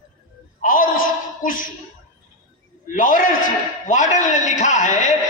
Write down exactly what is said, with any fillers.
और उस उस लॉरेंस वार्डन ने लिखा है